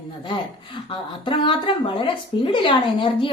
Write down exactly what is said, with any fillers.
അത്രമാത്രം വളരെ സ്പീഡിലാണ് എനർജി